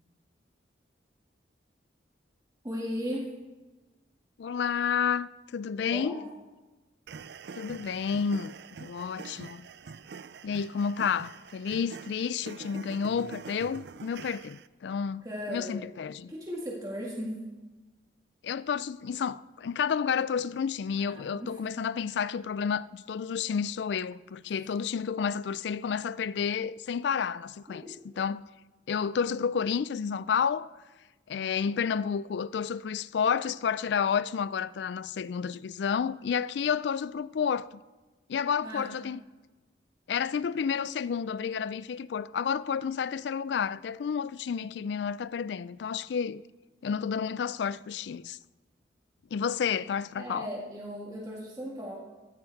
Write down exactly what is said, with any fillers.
Oiê, Olá, tudo tudo bem? bom? Tudo bem, tudo ótimo. E aí, como tá? Feliz, triste? O time ganhou, perdeu? O meu perdeu. Então, o meu sempre Ca- perde. Que time você torce? Eu torço em São... em cada lugar eu torço para um time. E eu, eu tô começando a pensar que o problema de todos os times sou eu, porque todo time que eu começo a torcer, ele começa a perder sem parar na sequência. Então, eu torço pro Corinthians em São Paulo. É, em Pernambuco, eu torço para o Sport, o Sport era ótimo, agora está na segunda divisão. E aqui eu torço para o Porto. E agora o Porto já Ah, tem. Era sempre o primeiro ou o segundo, a briga era Benfica e Porto. Agora o Porto não sai em terceiro lugar, até para um outro time aqui menor está perdendo. Então acho que eu não estou dando muita sorte para os times. E você, torce para qual? é, eu, eu torço pro São Paulo.